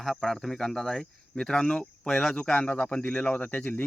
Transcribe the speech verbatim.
हा प्राथमिक अंदाज आहे मित्रांनो। पहिला जो काय अंदाज आपण दिलेला होता त्याची लिंक